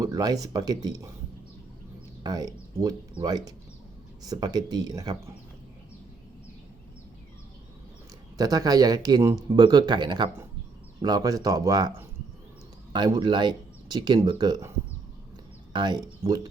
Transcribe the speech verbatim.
would like spaghetti I would like spaghetti นะครับแต่ถ้าใครอยากจะกินเบอร์เกอร์ไก่นะครับเราก็จะตอบว่า I would like chicken burger I would